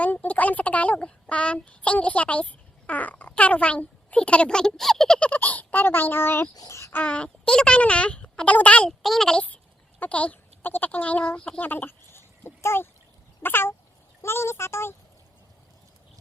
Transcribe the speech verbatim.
Hindi ko alam sa Tagalog. Uh, sa English yata is uh, Carovine. Carovine. Carovine or uh, Ilocano na uh, daludal. Tingin na galis. Okay. Pakita ka nga ino. Sabi nga banda. Ito'y. Basaw. Nalinis na ito'y.